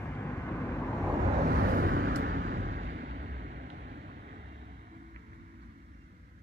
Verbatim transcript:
(no speech)